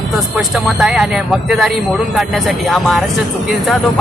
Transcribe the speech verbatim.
स्पष्ट मत आहे आणि मक्तेदारी मोडून काढण्यासाठी हा महाराष्ट्र चुकीचा जो